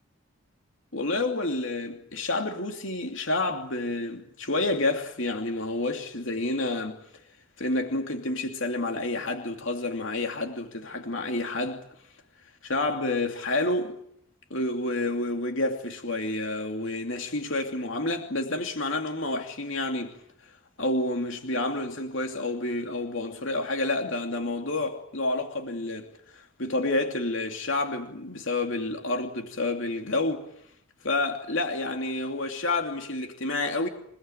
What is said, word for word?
والله هو ال- الشعب الروسي شعب شوية جاف، يعني ما هوش زينا في انك ممكن تمشي تسلم على اي حد وتهزر مع اي حد وتضحك مع اي حد. شعب في حاله و- و- وجاف شوية وناشفين شوية في المعاملة، بس ده مش معناه ان هم وحشين يعني، او مش بيعاملوا الانسان كويس او بي او بعنصرية او حاجة. لا، ده ده موضوع له علاقة بال بطبيعة الشعب، بسبب الارض، بسبب الجو. فلا يعني هو الشعب مش الاجتماعي قوي،